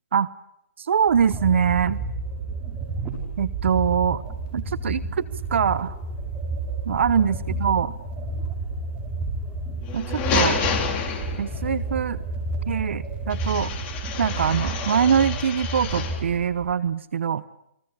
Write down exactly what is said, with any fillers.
あ、そうですね。えっと、ちょっといくつかあるんですけど、ちょっと エスエフ 系だと、なんかあの、マイノリティリポートっていう映画があるんですけど、